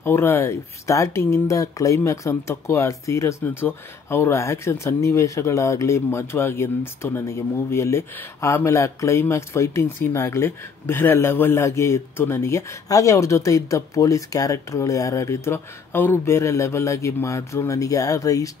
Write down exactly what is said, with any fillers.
ಅವರ ಸ್ಟಾರ್ಟಿಂಗಿಂದ ಕ್ಲೈಮ್ಯಾಕ್ಸ್ ಅಂತಕ್ಕೂ ಆ ಸೀರಿಯಸ್ನೆಸ್ಸು, ಅವರ ಆ್ಯಕ್ಷನ್ ಸನ್ನಿವೇಶಗಳಾಗಲಿ ಮಜವಾಗಿ ಅನಿಸ್ತು ನನಗೆ ಮೂವಿಯಲ್ಲಿ. ಆಮೇಲೆ ಆ ಕ್ಲೈಮ್ಯಾಕ್ಸ್ ಫೈಟಿಂಗ್ ಸೀನ್ ಆಗಲಿ ಬೇರೆ ಲೆವೆಲ್ ಆಗೇ ಇತ್ತು ನನಗೆ. ಹಾಗೆ ಅವ್ರ ಜೊತೆ ಇದ್ದ ಪೊಲೀಸ್ ಕ್ಯಾರೆಕ್ಟರ್ಗಳು ಯಾರ್ಯಾರಿದ್ರೋ ಅವರು ಬೇರೆ ಲೆವೆಲ್ ಆಗಿ ಮಾಡಿದ್ರು ನನಗೆ. ಆದರೆ ಇಷ್ಟು